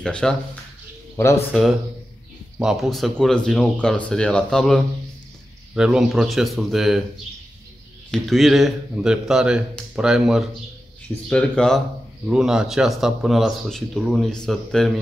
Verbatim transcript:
Așa, vreau să mă apuc să curăț din nou caroseria la tablă. Reluăm procesul de chituire, îndreptare, primer și sper ca luna aceasta până la sfârșitul lunii să termin